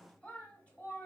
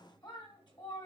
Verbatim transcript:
burnt or